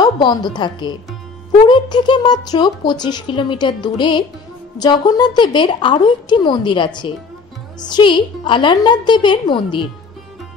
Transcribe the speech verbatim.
বন্ধ থাকে। পুরীর থেকে মাত্র পঁচিশ কিলোমিটার দূরে জগন্নাথ দেবের আরো একটি মন্দির আছে, শ্রী আলারনাথ দেবের মন্দির।